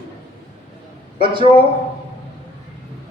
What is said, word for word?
बच्चों,